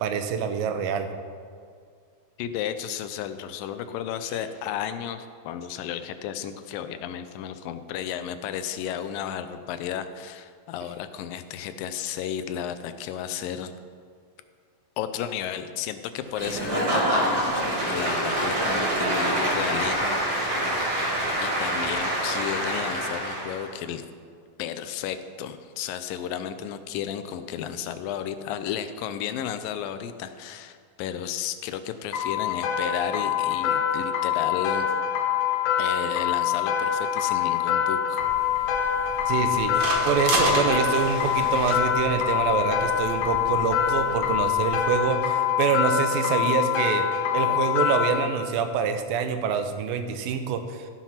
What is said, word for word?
parece la vida real. Sí, de hecho, sí, o sea, el- solo recuerdo hace años cuando salió el G T A cinco que obviamente me lo compré, ya me parecía una barbaridad. Ahora con este G T A seis, la verdad que va a ser otro nivel. Siento que por eso me han tardado mucho, porque la verdad que es como que muy realismo y también quieren lanzar un juego que el perfecto. O sea, seguramente no quieren como que lanzarlo ahorita. Les conviene lanzarlo ahorita, pero s- creo que prefieren esperar y, y literal eh, lanzarlo perfecto y sin ningún bug. Sí, sí. Por eso, bueno, yo estoy un poquito más metido en el tema, la verdad que estoy un poco loco por conocer el juego, pero no sé si sabías que el juego lo habían anunciado para este año, para dos mil veinticinco.